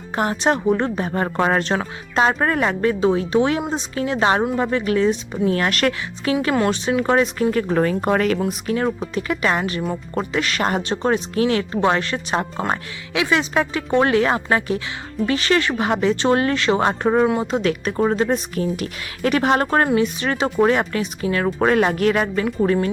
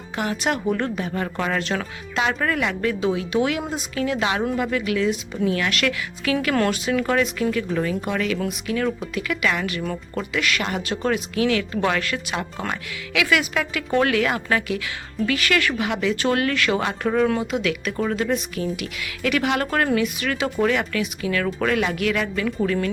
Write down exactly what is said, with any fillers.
কাঁচা হলুদ ব্যবহার করার জন্য। তারপরে লাগবে দই। দই আমাদের স্কিনে দারুণভাবে গ্লেজ নিয়ে আসে, স্কিনকে মসৃণ করে, স্কিনকে গ্লোয়িং করে এবং স্কিনের উপর থেকে ট্যান রিমুভ করতে সাহায্য করে, স্কিনের বয়সের ছাপ কমায়। এই ফেস প্যাকটি করলে আপনাকে বিশেষভাবে চল্লিশও আঠেরোর মতো দেখতে করে দেবে স্কিনটি। এটি ভালো করে মিশ্রিত করে আপনি স্কিনের উপরে লাগিয়ে রাখবেন কুড়ি মিনিট।